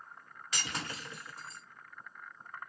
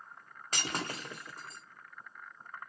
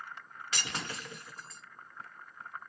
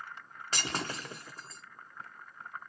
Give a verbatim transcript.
(no speech)